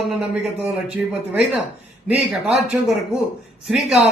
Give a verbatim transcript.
నమ్మికతో లక్ష్మీపతివైన నీ కటాక్షం కొరకు శ్రీకాళ